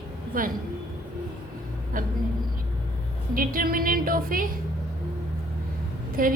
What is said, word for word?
One. अब determinant of A